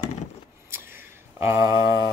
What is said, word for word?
Uh,